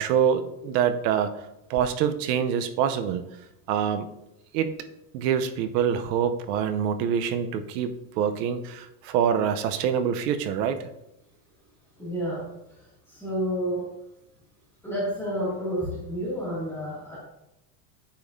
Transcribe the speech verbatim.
show that uh, positive change is possible. Um, it gives people hope and motivation to keep working for a sustainable future, right? Yeah. So that's an optimistic view, and uh,